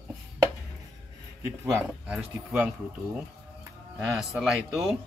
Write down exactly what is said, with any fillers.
dibuang, harus dibuang bro tuh. Nah setelah itu